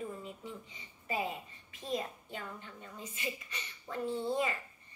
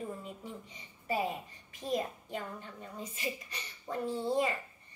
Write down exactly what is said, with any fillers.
ดูนิดนึงแต่พี่ยังทำยังไม่เสร็จวันนี้อ่ะ